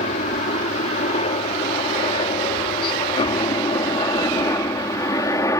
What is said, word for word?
(no speech)